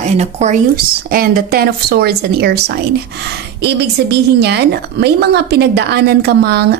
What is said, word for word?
and Aquarius, and the Ten of Swords and Air sign. Ibig sabihin yan, may mga pinagdaanan ka mang